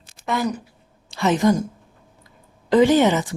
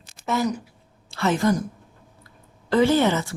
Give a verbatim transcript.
Ben hayvanım. Öyle yaratmış